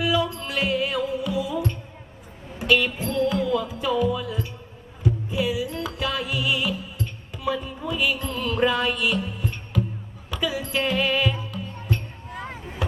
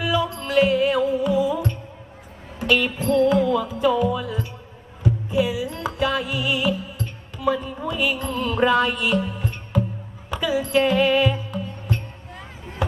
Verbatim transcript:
ล้มเหลวไอ้พวกโจรเห็นใจมันวิ่งไรกันแก